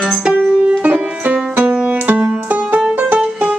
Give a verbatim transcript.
(no speech)